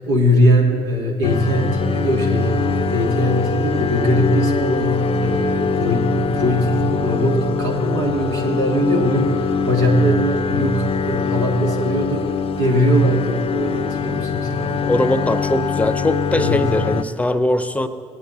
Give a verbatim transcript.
O yürüyen e, A T and T miydi o şey? A T and T'nin garip bir ismi var. Primitif robot kaplumbağa gibi bir şeyler diyor. Onun bacaklarını yok halatla sarıyordu. Deviriyorlardı. O robotlar çok güzel. Çok da şeydir. Hani Star Wars'un